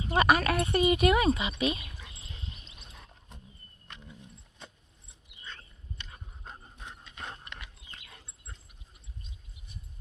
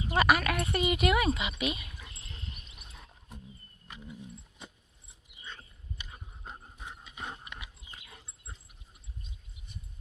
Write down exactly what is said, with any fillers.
What on earth are you doing, puppy?